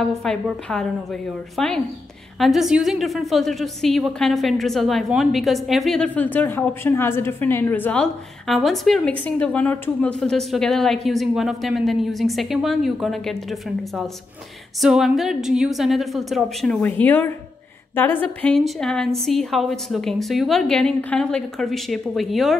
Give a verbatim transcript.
have a fiber pattern over here. Fine. I'm just using different filters to see what kind of end result I want, because every other filter option has a different end result. And once we are mixing the one or two milk filters together, like using one of them and then using second one, you're gonna get the different results. So I'm gonna use another filter option over here. That is a pinch, and see how it's looking. So you are getting kind of like a curvy shape over here.